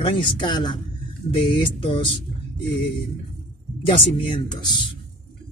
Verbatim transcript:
gran escala de estos eh, yacimientos.